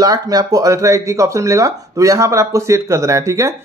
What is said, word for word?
Last में आपको ultra H D का ऑप्शन मिलेगा, तो यहाँ पर आपको सेट कर देना है, ठीक है।